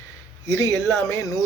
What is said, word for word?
இது எல்லாமே நூறு